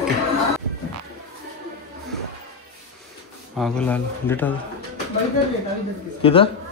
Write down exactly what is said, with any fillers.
आगो ला लो, लिटा किधर